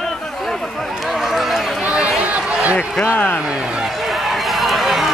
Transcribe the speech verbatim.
E cane!